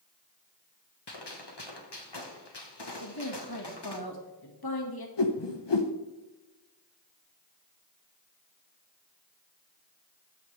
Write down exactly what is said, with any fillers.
We're going to tie the cord and bind the end.